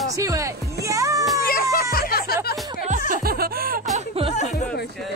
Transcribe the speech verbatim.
She went, yes! Yes!